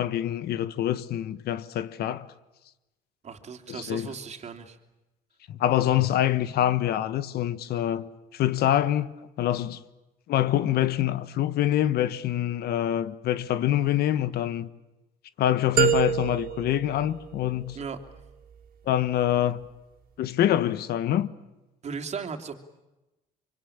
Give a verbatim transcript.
gegen ihre Touristen die ganze Zeit klagt. Ach, das ist krass, das wusste ich gar nicht. Aber sonst eigentlich haben wir ja alles und äh, ich würde sagen, dann lass uns mal gucken, welchen Flug wir nehmen, welchen, äh, welche Verbindung wir nehmen und dann schreibe ich auf jeden Fall jetzt nochmal die Kollegen an und ja. dann äh, bis später, würde ich sagen, ne? Würde ich sagen, hat so.